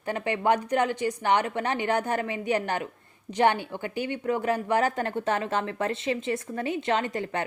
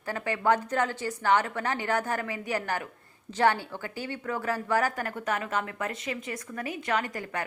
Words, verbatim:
తనపై బాధితురాలు చేసిన ఆరోపణ నిరాధారమైంది అన్నారు. జానీ ఒక టీవీ ప్రోగ్రాం ద్వారా తనకు తానుగా ఆమె పరిచయం చేసుకుందని జానీ తెలిపారు.